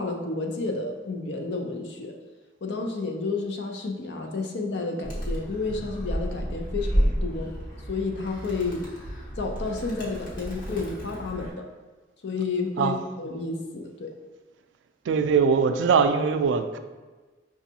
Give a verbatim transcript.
了国界的语言的文学。我当时研究的是莎士比亚在现代的改编，因为莎士比亚的改编非常多，所以他会到到现在的改编是会五花八门的，所以会很有意思。对，对对，我我知道，因为我